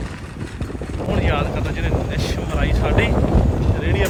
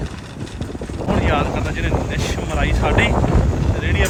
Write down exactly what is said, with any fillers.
ਹੁਣ ਯਾਦ ਕਰਦਾ ਜਿਹਨੇ ਨਿਸ਼ ਮਰਾਈ ਸਾਡੀ ਰੇਹੜੀ